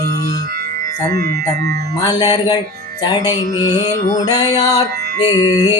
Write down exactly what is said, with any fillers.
சந்தம் மலர்கள் சடைமேல் உடையார் வே